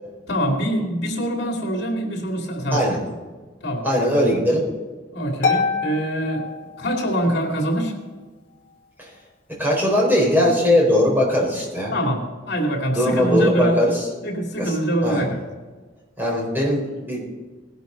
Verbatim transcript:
Tamam. Bir, bir soru ben soracağım. Bir, bir soru sen, sen Aynen. sor. Tamam. Aynen öyle gidelim. Okey. Ee, kaç olan kazanır? E, kaç olan değil ya, şeye doğru bakarız işte. Tamam. Haydi bakalım. Duruma doğru bakarız. Sıkılınca bakarız. Yani benim bir